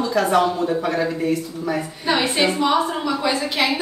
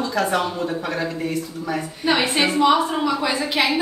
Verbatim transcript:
O casal muda com a gravidez e tudo mais. Não, e vocês então... mostram uma coisa que ainda